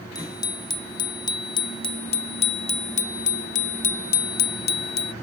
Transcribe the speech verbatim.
(no speech)